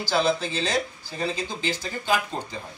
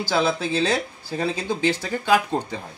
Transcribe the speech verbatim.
চালাতে গেলে সেখানে কিন্তু বেসটাকে কাট করতে হয়।